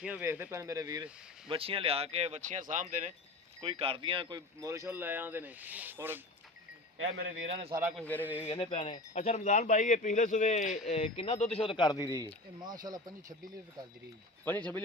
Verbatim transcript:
ਵੱਛੀਆਂ ਵੇਖਦੇ ਪੈਣ ਮੇਰੇ ਵੀਰ, ਵੱਛੀਆਂ ਲਿਆ ਕੇ ਵੱਛੀਆਂ ਸਾਂਭਦੇ ਨੇ, ਕੋਈ ਕਰਦੀਆਂ ਕੋਈ ਮੋਰਸ਼ਲ ਲੈ ਆਉਂਦੇ ਨੇ। ਔਰ ਇਹ ਮੇਰੇ ਵੀਰਾਂ ਨੇ ਸਾਰਾ ਕੁਝ ਮੇਰੇ ਵੀਰ ਕਹਿੰਦੇ ਪੈਣੇ। ਅੱਛਾ ਰਮਜ਼ਾਨ ਭਾਈ, ਇਹ ਪਿਛਲੇ ਸੂਬੇ ਕਿੰਨਾ ਦੁੱਧ ਸ਼ੁੱਧ ਕਰਦੀ ਰਹੀ? ਇਹ ਮਾਸ਼ਾਅੱਲਾ ਪੰਜੀ ਛੱਬੀ ਲੀਟਰ ਕਰਦੀ ਰਹੀ। ਪੰਜੀ ਛੱਬੀ